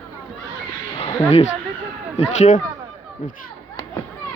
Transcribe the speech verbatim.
Bir, iki, üç.